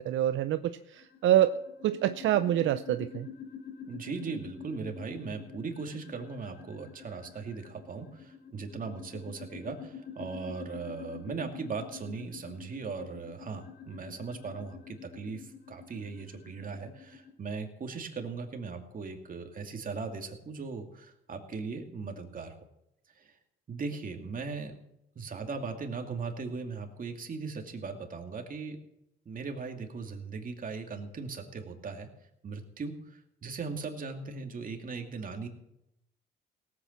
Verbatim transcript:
करें और है ना कुछ अ, कुछ अच्छा आप मुझे रास्ता दिखाएँ। जी, जी, बिल्कुल मेरे भाई, मैं पूरी कोशिश करूँगा मैं आपको अच्छा रास्ता ही दिखा पाऊँ, जितना मुझसे हो सकेगा। और अ, मैंने आपकी बात सुनी, समझी और अ, हाँ, मैं समझ पा रहा हूँ आपकी तकलीफ़ काफ़ी है, ये जो पीड़ा है। मैं कोशिश करूँगा कि मैं आपको एक अ, ऐसी सलाह दे सकूँ जो आपके लिए मददगार हो। देखिए, मैं ज़्यादा बातें ना घुमाते हुए मैं आपको एक सीधी-सच्ची बात बताऊँगा कि मेरे भाई देखो ज़िंदगी का एक अंतिम सत्य होता है, मृत्यु, जिसे हम सब जानते हैं जो एक ना एक दिन आनी